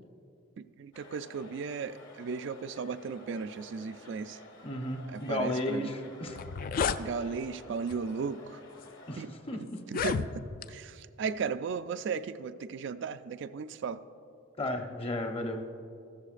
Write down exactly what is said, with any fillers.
A única coisa que eu vi é, eu vejo o pessoal batendo pênalti, esses influencers. Uhum. Galês. Galês, Paulinho Louco. Aí, cara, vou, vou sair aqui que eu vou ter que jantar. Daqui a pouco a gente se fala. Tá, já, valeu.